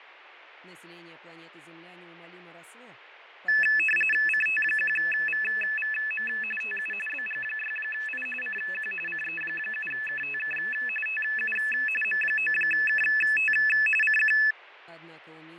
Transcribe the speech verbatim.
Население планеты Земля неумолимо росло, пока к весне две тысячи пятьдесят девятого года не увеличилось настолько, что ее обитатели вынуждены были покинуть родную планету и рассеяться по рукотворным миркам и сателлитам. Однако умение